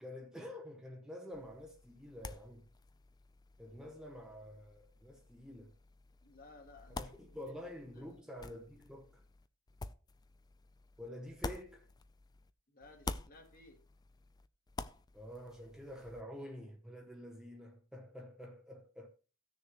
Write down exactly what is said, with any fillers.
كانت كانت نازله مع ناس تقيله يا عم، كانت نازله مع ناس تقيله. لا لا انا شفت والله الجروبس على التيك توك. ولا دي فيك؟ لا دي شكلها فيك. اه عشان كده خدعوني ولاد اللذينه.